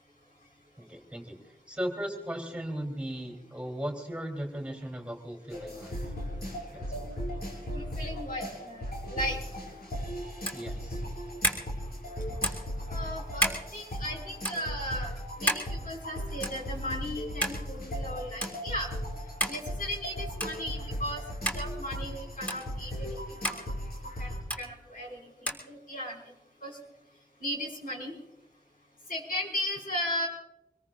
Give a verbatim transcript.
Okay, thank you. So first question would be, uh, what's your definition of a fulfilling life? Let's see. Fulfilling what? Uh, life. Yes. Uh, first thing, I think uh, many people just say that the money can fulfill our life. Yeah, necessary need is money because without money we cannot eat anything, we can, cannot wear anything. So, yeah, first need is money. Second is uh,